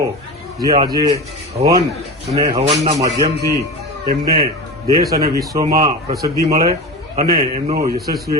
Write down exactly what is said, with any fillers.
જે આજે હવન અને હવનના માધ્યમથી એમને દેશ અને વિશ્વમાં પ્રસિદ્ધિ મળે અને એમનો યશસ્વી